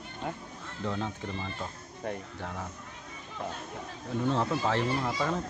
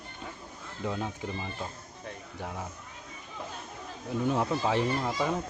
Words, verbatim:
Donat ke depan toh. Jalan. Nunu apa payung nunu apa kan?